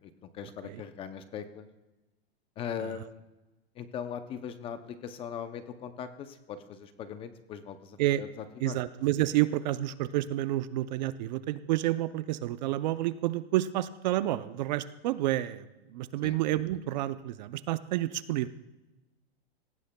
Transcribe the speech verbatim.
e que não queres estar a ok. carregar nas teclas. Ah, Aham. então ativas na aplicação novamente o contactless e podes fazer os pagamentos e depois voltas a fazer a É, desativar. exato. Mas é assim, eu por acaso nos cartões também não, os- não tenho ativo. Eu tenho depois é uma aplicação no telemóvel e quando depois faço com o telemóvel. De resto, quando é. Mas também Sim. é muito raro utilizar. Mas está, tenho disponível.